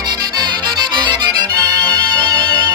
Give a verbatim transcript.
(no speech)